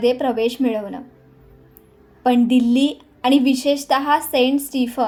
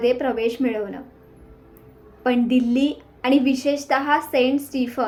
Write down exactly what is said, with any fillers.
मध्ये प्रवेश मिळवणं. पण दिल्ली आणि विशेषतः सेंट स्टीफन